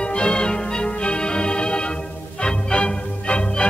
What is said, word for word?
(no speech)